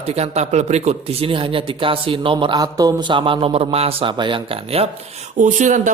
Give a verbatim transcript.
Perhatikan tabel berikut. Di sini hanya dikasih nomor atom sama nomor massa, bayangkan ya. Unsur yang